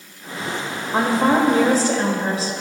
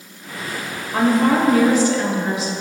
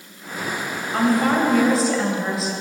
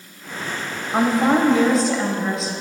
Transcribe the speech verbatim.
On the farm nearest to Elmhurst,